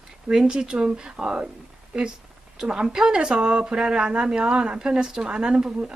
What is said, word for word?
왠지 좀 어, 좀 안 편해서 브라를 안 하면 안 편해서 좀 안 하는 부분